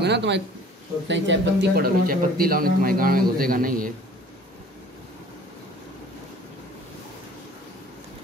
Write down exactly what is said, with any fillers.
ना तुम्हारी कहीं चाय पत्ती पड़ रही, चाय पत्ती लाओ नहीं तुम्हारे गाँव में घुसेगा नहीं है।